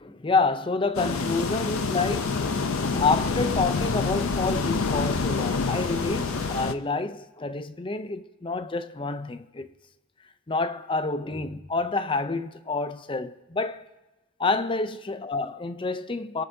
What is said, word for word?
Yeah, so the conclusion is like after talking about all this for so long, I realize, I realize the discipline is not just one thing. It's not a routine or the habits or self, but and the stra- uh, interesting part.